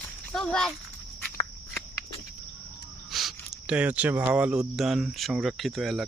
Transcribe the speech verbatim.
এটাই হচ্ছে ভাওয়াল উদ্যান সংরক্ষিত এলাকা।